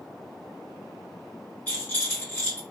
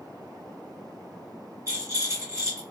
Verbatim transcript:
(no speech)